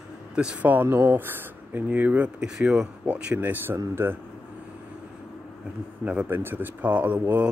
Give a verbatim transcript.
this far north in Europe, if you're watching this and uh, I've never been to this part of the world,